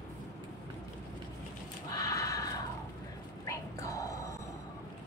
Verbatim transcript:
Wow, mango.